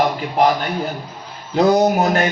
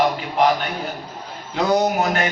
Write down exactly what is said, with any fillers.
Kipanay yan. Yung muna